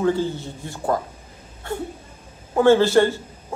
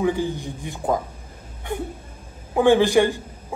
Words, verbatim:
que je dise quoi? On met mes chaises.